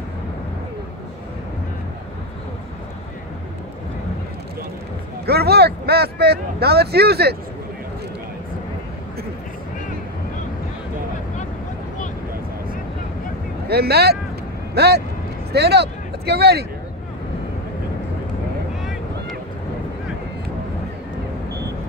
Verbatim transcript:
Good work, Maspeth. Now let's use it. Okay, Matt. Matt, stand up. Let's get ready.